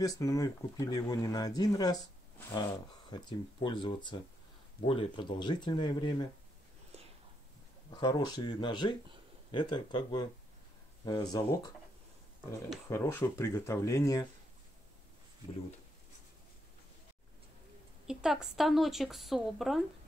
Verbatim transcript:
Естественно, мы купили его не на один раз, а хотим пользоваться более продолжительное время. Хорошие ножи — это как бы э, залог э, хорошего приготовления блюд. Итак, станочек собран.